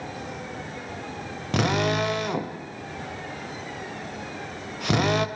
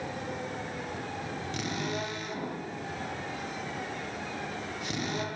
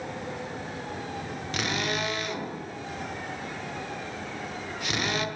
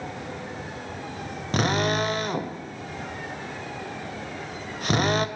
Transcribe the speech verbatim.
(no speech)